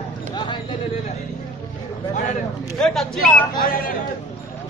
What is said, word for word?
A touch